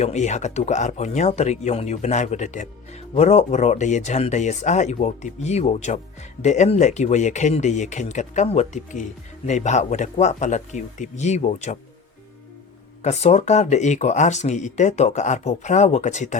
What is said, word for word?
Yong e hakatuka arpo nyau tarik yong new benai wededep. Waro waro de ye jan de yes a iwo tip yi wo job. De em le ki waye ken de ye ken kat kam wat tip ki. Nei bha wada kwa palat ki utip yi wo job. Ka sorkar de e ko ars ngi ite to ka arpo pra wa ka chita